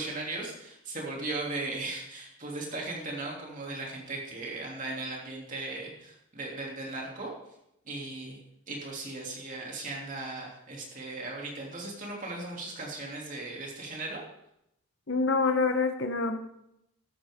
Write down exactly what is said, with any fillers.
revolucionarios se volvió de, pues de esta gente, ¿no? Como de la gente que anda en el ambiente de, de- del narco y, y pues sí, así, así anda este, ahorita. Entonces, ¿tú no conoces muchas canciones de, de este género? No, la verdad es que no.